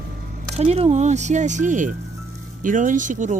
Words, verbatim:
천일홍은 씨앗이 이런 식으로